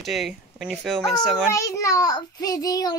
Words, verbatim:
do when you're filming someone? Always not video.